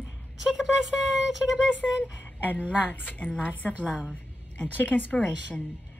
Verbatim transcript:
Chicken blessing, chicken blessing, and lots and lots of love and chicken inspiration.